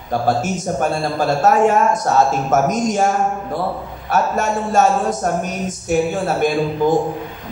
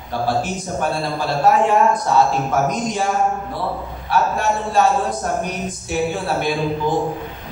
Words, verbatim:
kapatid sa pananampalataya, sa ating pamilya, no? At lalong-lalo sa ministeryo na meron po